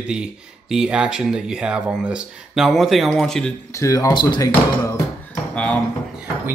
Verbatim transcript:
the the action that you have on this. Now, one thing I want you to, to also take note of, um, when